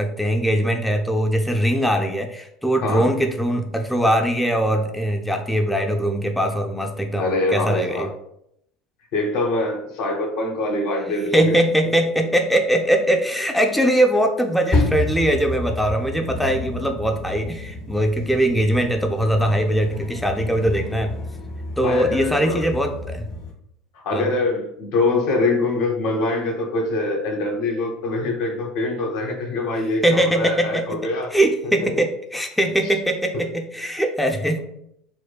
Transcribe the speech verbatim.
सकते हैं, एंगेजमेंट है तो जैसे रिंग आ रही है तो वो ड्रोन हाँ। के थ्रू थ्रू आ रही है और अ, जाती है ब्राइड और ग्रूम के पास, और मस्त एकदम, अरे कैसा भाई रहेगा ये? साहब, एकदम साइबर पंक वाली वाइब दे दोगे। एक्चुअली ये बहुत बजट फ्रेंडली है जो मैं बता रहा हूँ, मुझे पता है कि मतलब बहुत हाई, क्योंकि अभी एंगेजमेंट है तो बहुत ज्यादा हाई बजट, क्योंकि शादी का भी तो देखना है, तो भाई ये सारी चीजें अगर बहुत। हाँ। अगर ड्रोन से रिंग उंग मंगवाएंगे तो कुछ एल्डरली लोग तो वहीं पे एकदम पेंट हो जाएंगे, कहेंगे भाई ये क्या हो रहा है, हैक हो गया। अरे